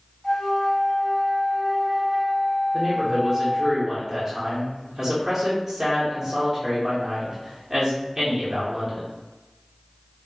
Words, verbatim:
The neighborhood was a dreary one at that time, as oppressive, sad, and solitary by night as any about London.